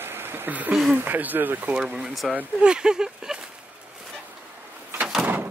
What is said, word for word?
I just did a core women's side.